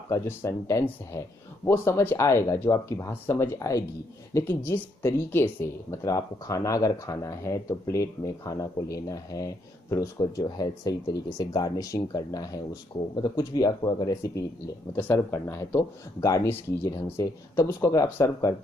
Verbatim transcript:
आपका जो सेंटेंस है वो समझ आएगा, जो आपकी भाषा समझ आएगी। लेकिन जिस तरीके से मतलब आपको खाना अगर खाना है तो प्लेट में खाना को लेना है, फिर उसको जो है सही तरीके से गार्निशिंग करना है, उसको मतलब कुछ भी आपको अगर रेसिपी मतलब सर्व करना है तो गार्निश कीजिए ढंग से, तब उसको अगर आप सर्व करते